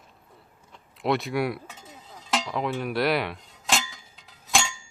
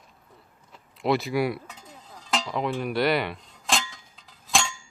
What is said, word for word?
어 지금 하고 있는데